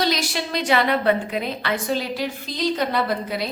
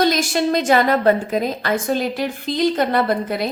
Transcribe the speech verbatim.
Isolation में जाना बंद करें, आइसोलेटेड फील करना बंद करें।